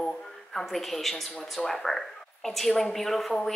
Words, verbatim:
complications whatsoever. It's healing beautifully.